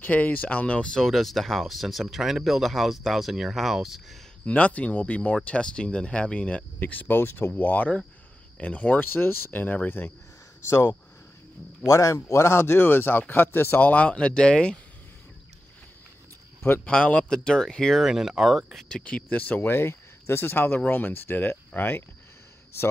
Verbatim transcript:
K's, I'll know so does the house. Since I'm trying to build a house, thousand year house, nothing will be more testing than having it exposed to water and horses and everything. So what I'm what I'll do is I'll cut this all out in a day, put pile up the dirt here in an arc to keep this away. This is how the Romans did it, right?